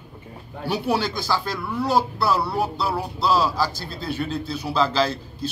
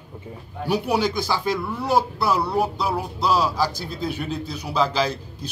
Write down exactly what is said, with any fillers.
Okay. Nous connaissons que ça fait longtemps, longtemps, longtemps, activité jeune été son bagaille qui